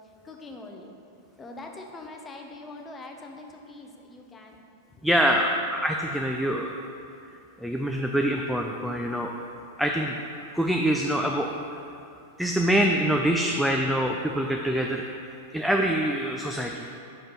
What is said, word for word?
cooking only. So that's it from my side. Do you want to add something? So please, you can. Yeah, I think you know you uh, you mentioned a very important point. You know, I think cooking is you know about this is the main you know dish where you know people get together in every uh, society.